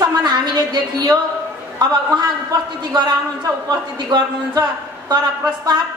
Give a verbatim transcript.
सम्म हामीले देखियो। अब उहाँ उपस्थिति गराउनुहुन्छ, उपस्थिति गर्नुहुन्छ, तर प्रस्ताव